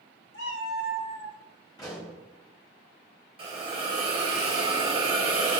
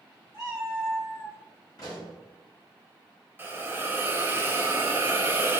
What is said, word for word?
(no speech)